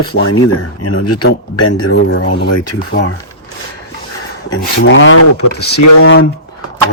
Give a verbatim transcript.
line either. You know, just don't bend it over all the way too far. And tomorrow we'll put the seal on.